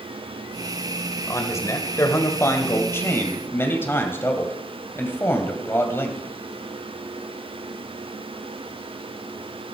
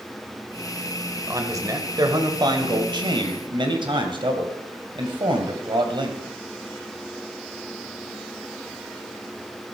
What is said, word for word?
On his neck there hung a fine gold chain, many times doubled, and formed a broad link.